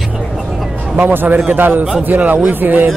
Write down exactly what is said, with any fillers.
Vamos a ver qué tal funciona la wifi de